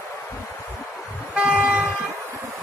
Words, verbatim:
(no speech)